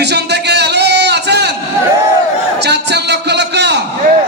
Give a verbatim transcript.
পিছন থেকে হ্যালো আছেন চাচ্ছেন লক্ষ লক্ষ